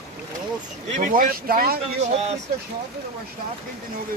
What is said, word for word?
Da war ein Star, ich hab mit der Schaufel, da war ein Startwind, den habe ich